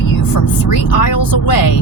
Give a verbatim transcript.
you from three aisles away